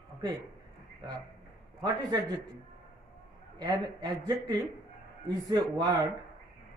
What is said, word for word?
Okay. Uh, what is adjective? An adjective is a word